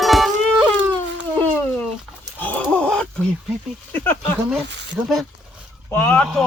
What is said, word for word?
โอ้ยพี่พี่พี่พี่กันแม่พี่กันแม่ว้าโถ